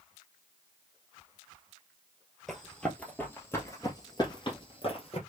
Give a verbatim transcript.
(no speech)